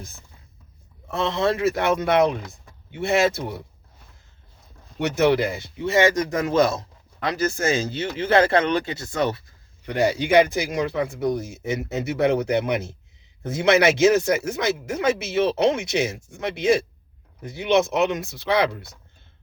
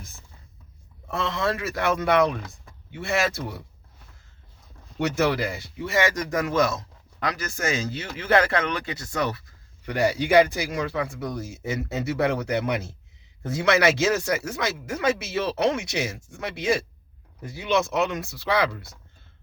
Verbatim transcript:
A hundred thousand dollars. You had to have. With DoorDash. You had to have done well. I'm just saying, you, you got to kind of look at yourself for that. You got to take more responsibility and, and do better with that money. Because you might not get a sec. This might, this might be your only chance. This might be it. Because you lost all them subscribers.